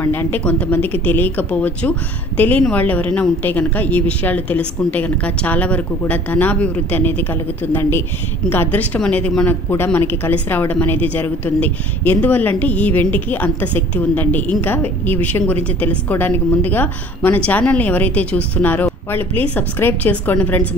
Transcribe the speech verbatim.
అంటే కొంతమందికి తెలియకపోవచ్చు. తెలియని వాళ్ళు ఎవరైనా ఉంటే కనుక ఈ విషయాలు తెలుసుకుంటే కనుక చాలా వరకు కూడా ధనాభివృద్ధి అనేది కలుగుతుందండి. ఇంకా అదృష్టం అనేది మనకు కూడా మనకి కలిసి రావడం అనేది జరుగుతుంది. ఎందువల్ల అంటే ఈ వెండికి అంత శక్తి ఉందండి. ఇంకా ఈ విషయం గురించి తెలుసుకోవడానికి ముందుగా మన ఛానల్ని ఎవరైతే చూస్తున్నారో వాళ్ళు ప్లీజ్ సబ్స్క్రైబ్ చేసుకోండి ఫ్రెండ్స్.